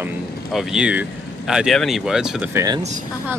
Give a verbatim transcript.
um, of you. Uh, do you have any words for the fans? Uh,